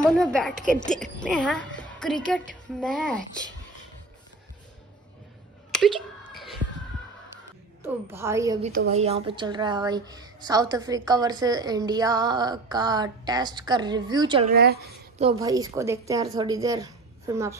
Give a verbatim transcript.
में बैठ के देखते हैं क्रिकेट मैच। तो भाई अभी तो भाई यहाँ पे चल रहा है भाई साउथ अफ्रीका वर्सेस इंडिया का टेस्ट का रिव्यू चल रहा है। तो भाई इसको देखते हैं यार थोड़ी देर, फिर मैं आपसे